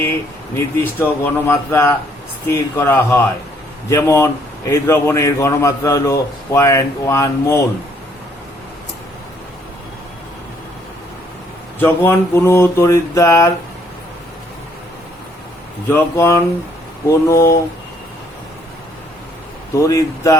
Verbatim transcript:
নির্দিষ্ট ঘনমাত্রা স্থির করা হয়। যেমন এই দ্রবণের ঘনমাত্রা হল পয়েন্ট ওয়ান মোল। যখন কোনো তড়িৎদ্বার যখন কোনো তড়িৎদ্বার